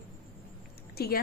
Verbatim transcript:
ठीक है।